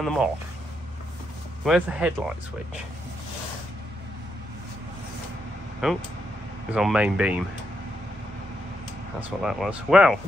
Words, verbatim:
them off. Where's the headlight switch? Oh, it's on main beam. That's what that was. Well,